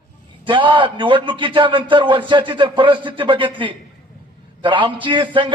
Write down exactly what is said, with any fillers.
त्या निवडणुकीच्या नंतर वर्षाची जर परिस्थिती बघितली तर आमची संघ